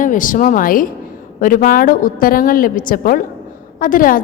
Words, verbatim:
വിഷമമായി. ഒരുപാട് ഉത്തരങ്ങൾ ലഭിച്ചപ്പോൾ അത് രാജ